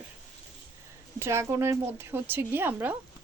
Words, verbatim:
ড্রাগনের মধ্যে হচ্ছে গিয়ে আমরা